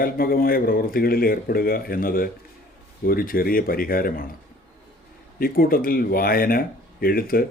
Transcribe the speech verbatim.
ക്രിയാത്മകമായ പ്രവൃത്തികളിൽ ഏർപ്പെടുക എന്നത് ഒരു ചെറിയ പരിഹാരമാണ്. ഇക്കൂട്ടത്തിൽ വായന, എഴുത്ത്,